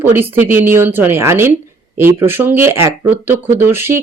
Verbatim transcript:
পরিস্থিতি নিয়ন্ত্রণে আনেন। এই প্রসঙ্গে এক প্রত্যক্ষদর্শী